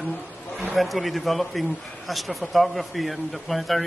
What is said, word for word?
eventually developing astrophotography and the planetary